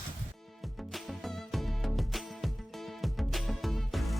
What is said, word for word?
(no speech)